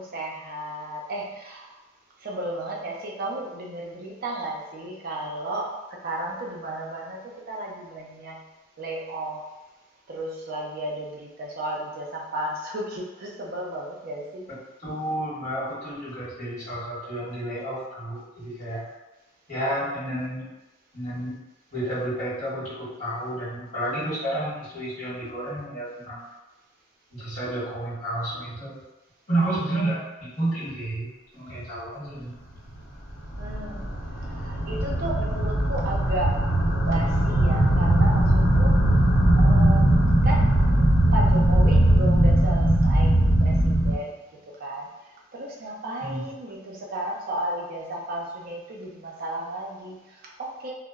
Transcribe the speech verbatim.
Sehat. Eh, sebelum banget ya sih, kamu denger berita nggak sih kalau sekarang tuh di mana-mana tuh kita lagi banyak layoff, terus lagi ada berita soal ijazah palsu gitu, sebel banget ya sih? Betul, Mbak. Aku tuh juga jadi salah satu yang di layoff tuh. Jadi kayak ya dengan dengan berita-berita itu aku cukup tahu, dan apalagi tuh sekarang isu-isu yang digoreng ya tentang jasa dokumen palsu itu. Pun aku sebenarnya nggak ikutin sih, cuma kayak tahu aja. Hmm, itu tuh menurutku agak basi ya, karena maksudku eh, kan Pak Jokowi juga udah selesai jadi presiden gitu kan. Terus ngapain gitu sekarang soal ijazah palsunya itu jadi masalah lagi? Oke.